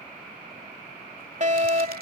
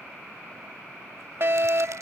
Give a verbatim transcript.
(no speech)